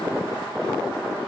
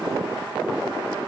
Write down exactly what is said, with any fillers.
(no speech)